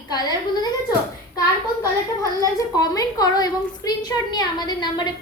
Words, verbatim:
কালারগুলো দেখেছো? কার কোন কালারটা ভালো লাগছে কমেন্ট করো এবং স্ক্রিনশট নিয়ে আমাদের নাম্বারে